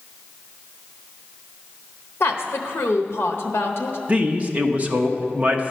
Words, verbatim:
That's the cruel part about it. These, it was hoped, might